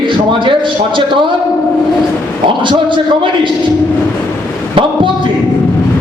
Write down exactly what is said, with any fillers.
সমাজের সচেতন অংশ হচ্ছে কমিউনিস্ট, বামপন্থী।